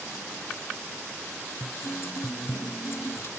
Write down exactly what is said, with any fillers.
(no speech)